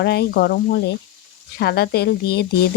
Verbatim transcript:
কড়াই গরম হলে সাদা তেল দিয়ে দিয়ে